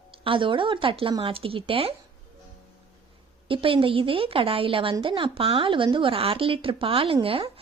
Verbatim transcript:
அதோட ஒரு தட்டில் மாற்றிக்கிட்டேன். இப்போ இந்த இதே கடாயில் வந்து நான் பால் வந்து ஒரு அரை லிட்டர் பாலுங்க